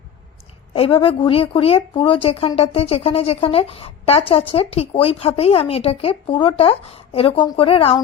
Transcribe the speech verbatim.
এইভাবে ঘুরিয়ে ঘুরিয়ে পুরো যেখানটাতে যেখানে যেখানে টাচ আছে ঠিক ওইভাবেই আমি এটাকে পুরোটা এরকম করে রাউন্ড